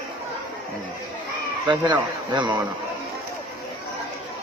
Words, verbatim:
ไปพี่น้องแม่หมอเนาะ